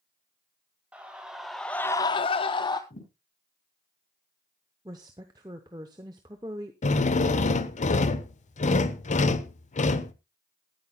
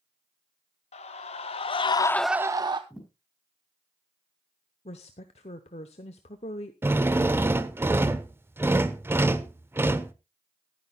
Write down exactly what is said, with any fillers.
Respect for a person is probably